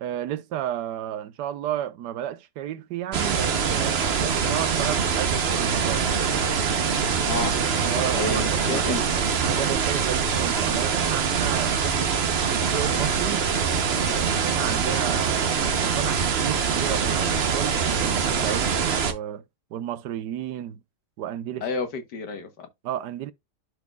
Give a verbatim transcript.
آه لسه ان شاء الله ما بداتش كارير فيه يعني، بس آه، ان انا اشتغل في حاجه في المجال ده. اه هو المجال المجال الخيري كويس جدا، لان احنا عندنا في السوق المصري، احنا عندنا مصانع كتير كبيره بتشتغل الحدائق و- والمصريين وقنديل الس- ايوه في كتير، ايوه فعلا. اه قنديل